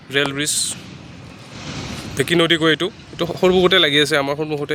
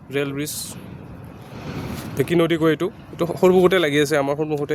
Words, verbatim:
rail bridge ঢেকিনদী কয় এইটো এইটো সন্মুখতে লাগি আছে আমাৰ সন্মুখতে